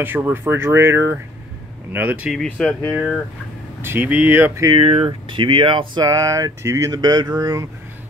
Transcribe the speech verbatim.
Central refrigerator, another T V set here, T V up here, T V outside, T V in the bedroom,